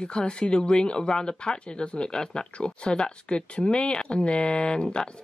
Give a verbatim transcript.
You kind of see the ring around the patch. It doesn't look as natural. So that's good to me. And then that's